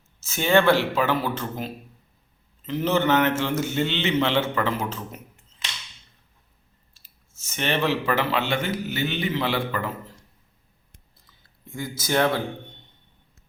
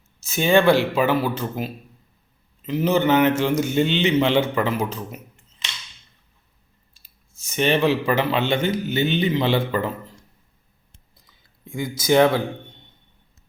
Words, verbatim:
சேவல் படம் போட்டிருக்கும். இன்னொரு நாணயத்தில் வந்து லில்லி மலர் படம் போட்டிருக்கும். சேவல் படம் அல்லது லில்லி மலர் படம். இது சேவல்.